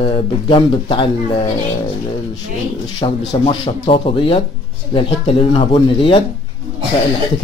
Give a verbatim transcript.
بالجنب بتاع اللي بيسموها الشطاطه ديت، اللي الحته اللي لونها بني ديت، فالاحتكاك